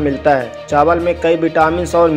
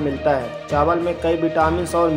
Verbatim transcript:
मिलता है। चावल में कई विटामिन और